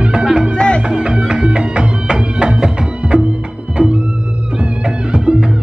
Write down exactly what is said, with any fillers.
(no speech)